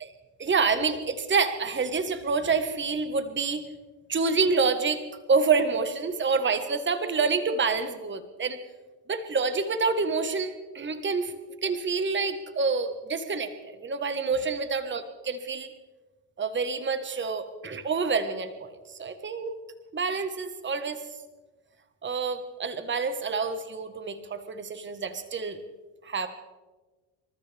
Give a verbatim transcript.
Yeah, I mean, it's the healthiest approach I feel would be choosing logic over emotions or vice versa, but learning to balance both. And but logic without emotion can can feel like uh, disconnected. You know, while emotion without logic can feel uh, very much uh, overwhelming at points. So I think balance is always uh, a balance allows you to make thoughtful decisions that still have